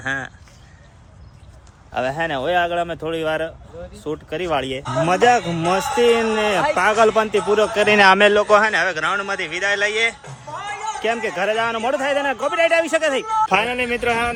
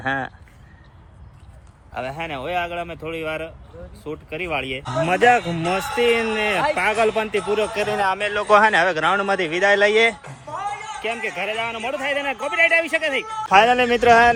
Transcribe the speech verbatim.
હા હવે હે ને ઓય આગળ અમે થોડી વાર શૂટ કરી વાળીએ. મજાક મસ્તી ને પાગલપંતી પૂરો કરીને અમે લોકો હે ને હવે ગ્રાઉન્ડ માંથી વિદાય લઈએ, કેમ કે ઘરે જવાનું મોડું થાય છે ને કોપીરાઈટ આવી શકે છે. ફાઇનલી મિત્રો